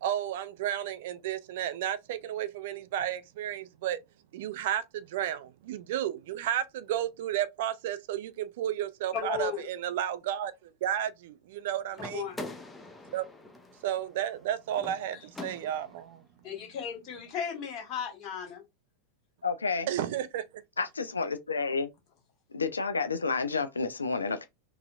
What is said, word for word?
oh, I'm drowning in this and that. Not taken away from anybody's experience, but you have to drown. You do. You have to go through that process so you can pull yourself out of it and allow God to guide you. You know what I mean? So, so that that's all I had to say, y'all, man. And you came through. You came in hot, Yana. Okay. I just want to say that y'all got this line jumping this morning. Okay.